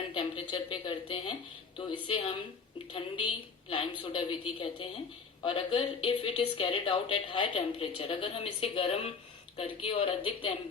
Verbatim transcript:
Temperature पे करते हैं तो इसे हम ठंडी लाइम सोडा विधि कहते हैं। और अगर if it is carried out at high temperature, अगर हम इसे गर्म करके और अधिक